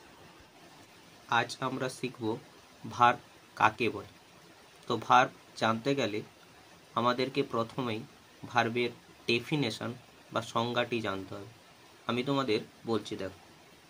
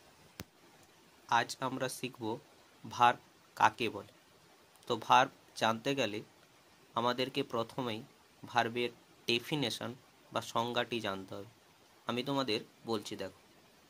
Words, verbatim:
आज আমরা শিখব ভার্ব কাকে বলে। তো ভার্ব জানতে গেলে আমাদেরকে প্রথমেই ভার্বের ডেফিনেশন বা সংজ্ঞাটি জানতে হবে। আমি তোমাদের বলছি, দেখো